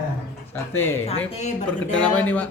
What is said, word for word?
Sate. Sate. Ini perkedel apa ini, Pak?